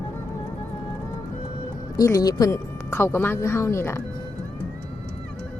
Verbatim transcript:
อีหลีเพิ่นเขาก็มากคือเฮานี่แหละ